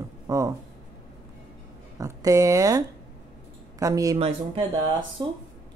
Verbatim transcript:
Ó. Até caminhei mais um pedaço